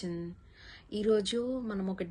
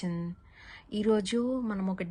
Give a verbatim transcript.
ఈరోజు మనం ఒక